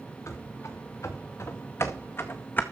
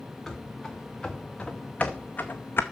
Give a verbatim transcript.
(no speech)